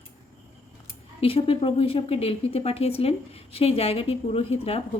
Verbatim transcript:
ঈশপের প্রভু ঈশপকে ডেলফিতে পাঠিয়েছিলেন, সেই জায়গাটির পুরোহিতরা